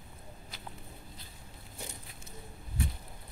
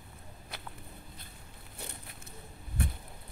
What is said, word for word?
(no speech)